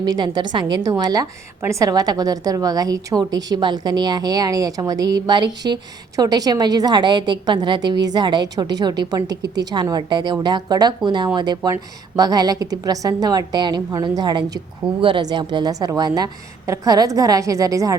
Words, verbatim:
मी नंतर सांगेन तुम्हाला। पण सर्वात अगोदर तर बघा ही छोटीशी बाल्कनी आहे आणि याच्यामध्ये ही बारीकशी छोटेसे माझी झाडं आहेत, एक पंधरा ते वीस झाडं आहेत छोटी छोटी, पण ती किती छान वाटत आहेत। एवढ्या कडक उन्हामध्ये पण बघायला किती प्रसन्न वाटते आणि म्हणून झाडांची खूप गरज आहे आपल्याला सर्वांना। तर खरंच घराशेजारी झाड